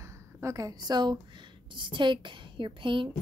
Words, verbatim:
Okay, so just take your paint